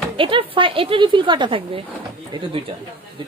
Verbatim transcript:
এটার এটা রিফিল কটা থাকবে? এটা দুইটা